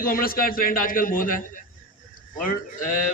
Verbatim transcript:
commerce का trend आजकल बहुत है और